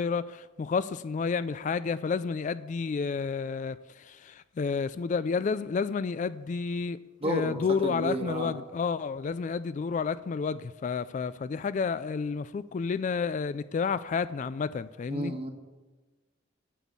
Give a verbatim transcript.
مخصص ان هو يعمل حاجه، فلازم يؤدي آه آه اسمه ده لازم لازم يؤدي آه دوره على اكمل وجه. اه لازم يؤدي دوره على اكمل وجه. ف ف فدي حاجه المفروض كلنا نتبعها في حياتنا عامه، فاهمني؟